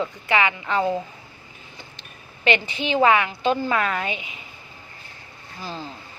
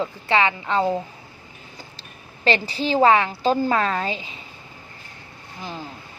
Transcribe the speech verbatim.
คือการเอาเป็นที่วางต้นไม้